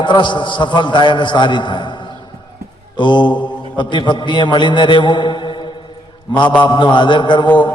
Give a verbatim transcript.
યાત્રા સફળ થાય અને સારી થાય. તો પતિ પત્નીએ મળીને રહેવું, મા બાપનો આદર કરવો,